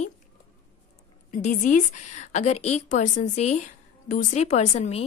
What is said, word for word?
disease अगर एक person से दूसरे पर्सन में